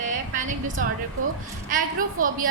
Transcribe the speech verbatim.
panic disorder को agoraphobia